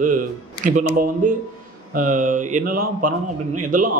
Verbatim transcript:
இப்போ நம்ம வந்து என்னெல்லாம் பண்ணணும் அப்படின்னா எதெல்லாம்